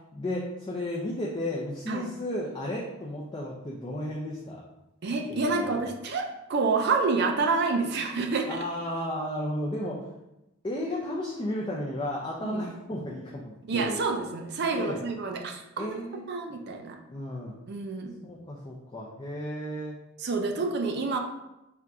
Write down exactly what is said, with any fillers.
で、それ見てて、うすうはい。す、あれ？と思ったのってどの辺でした？え、いやなんか私結構犯人当たらないんですよね。ああ、なるほど。でも、映画楽しく見るためには当たらないうん。方がいいかもっていや、いう。そうですね。最後の最後えまで、あ、え、この人えかみたいな。ーうん。うん。そうか、そうか。へえ。そうで、特に今